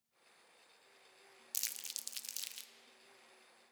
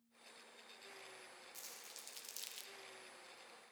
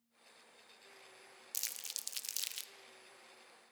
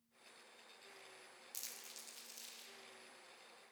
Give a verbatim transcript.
(no speech)